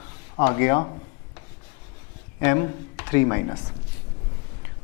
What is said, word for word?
आ गया M three minus.